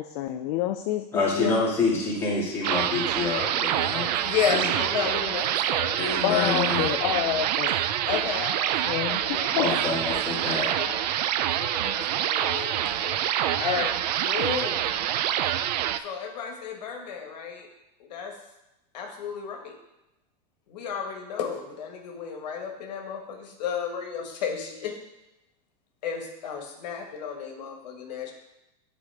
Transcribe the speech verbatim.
Instagram. You don't see his Oh, she P T R? don't see. She can't see my P T R right now. Yeah, she, no, we know. It's Oh, burning okay. me. Oh, okay. Okay. Yeah. My phone. I forgot. All right. So everybody said Birdman, right? That's absolutely right. We already know that nigga went right up in that motherfucking uh, radio station and started snapping on their motherfucking ass.